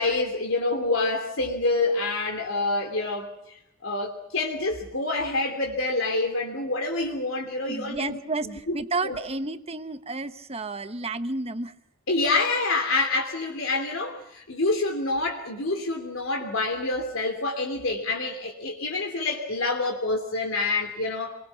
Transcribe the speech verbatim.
guys, you know, who are single and uh, you know uh, can just go ahead with their life and do whatever you want. You know, you all Yes, can yes, without do. anything is uh, lagging them. Yeah, yeah, yeah, a- absolutely. And you know, you should not, you should not bind yourself for anything. I mean, e- e- even if you like love a person and you know